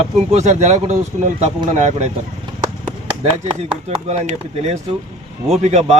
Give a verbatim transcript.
తప్పు ఇంకోసారి జరగకుండా చూసుకున్న వాళ్ళు తప్పకుండా నాయకుడు అవుతారు. దయచేసి గుర్తుపెట్టుకోవాలని చెప్పి తెలియజేస్తూ ఓపిక